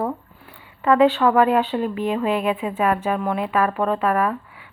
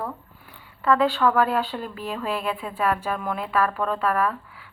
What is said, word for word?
তাদের সবারই আসলে বিয়ে হয়ে গেছে যার যার মনে, তারপরও তারা